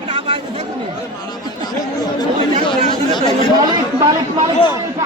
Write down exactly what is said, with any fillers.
মালিক মালিক মালিক